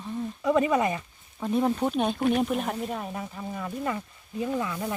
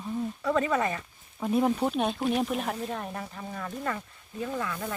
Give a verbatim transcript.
เออวันนี้วันอะไรอ่ะวันนี้วันพุธไงพรุ่งนี้วันพฤหัสไม่ได้นางทำงานหรือนางเลี้ยงหลานอะไร